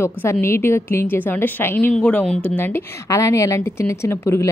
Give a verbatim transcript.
ఒకసారి నీట్గా క్లీన్ చేసామంటే షైనింగ్ కూడా ఉంటుందండి. అలానే ఎలాంటి చిన్న చిన్న పురుగులు